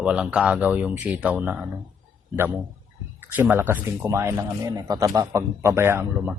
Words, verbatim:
walang kaagaw yung sitaw na ano, damo. Kasi malakas din kumain ng ano yan eh, pataba pag pabayaang lumaki.